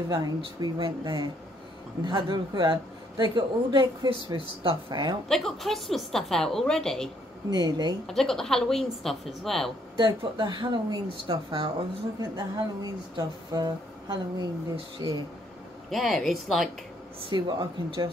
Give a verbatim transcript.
Range, we went there and had a look around. They got all their Christmas stuff out. They got Christmas stuff out already? Nearly. Have they got the Halloween stuff as well? They've got the Halloween stuff out. I was looking at the Halloween stuff for Halloween this year. Yeah, it's like... See what I can just...